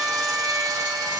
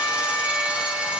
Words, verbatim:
(no speech)